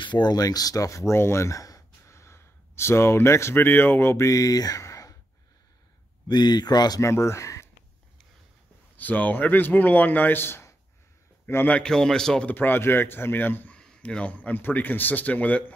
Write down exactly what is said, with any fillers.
four link stuff rolling. So next video will be the cross member. So everything's moving along nice. You know, I'm not killing myself with the project. I mean, I'm, you know, I'm pretty consistent with it.